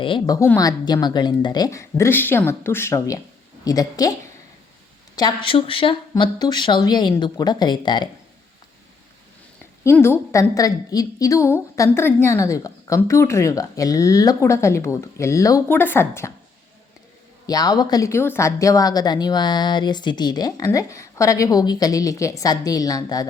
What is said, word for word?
ಬಹುಮಾಧ್ಯಮಗಳೆಂದರೆ ದೃಶ್ಯ ಮತ್ತು ಶ್ರವ್ಯ. ಇದಕ್ಕೆ ಚಾಕ್ಷುಷ ಮತ್ತು ಶ್ರವ್ಯ ಎಂದು ಕೂಡ ಕರೆಯುತ್ತಾರೆ. ಇಂದು ತಂತ್ರ ಇದು ತಂತ್ರಜ್ಞಾನದ ಯುಗ, ಕಂಪ್ಯೂಟರ್ ಯುಗ. ಎಲ್ಲ ಕೂಡ ಕಲಿಬೋದು, ಎಲ್ಲವೂ ಕೂಡ ಸಾಧ್ಯ. ಯಾವ ಕಲಿಕೆಯೂ ಸಾಧ್ಯವಾಗದ ಅನಿವಾರ್ಯ ಸ್ಥಿತಿ ಇದೆ. ಅಂದರೆ ಹೊರಗೆ ಹೋಗಿ ಕಲೀಲಿಕ್ಕೆ ಸಾಧ್ಯ ಇಲ್ಲ ಅಂತ